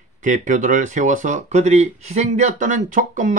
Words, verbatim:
대표들을 세워서 그들이 희생되었다는 조건만